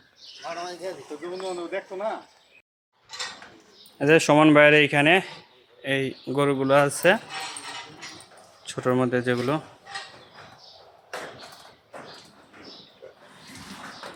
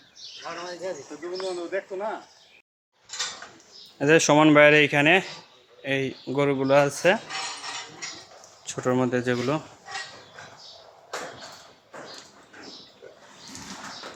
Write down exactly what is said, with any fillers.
সমান বাইরে এখানে এই গরুগুলো আছে ছোটর মধ্যে যেগুলো